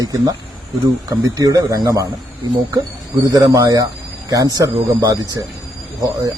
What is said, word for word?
നയിക്കുന്ന ഒരു കമ്മിറ്റിയുടെ ഒരു അംഗമാണ്. ഈ മോക്ക് ഗുരുതരമായ ക്യാൻസർ രോഗം ബാധിച്ച്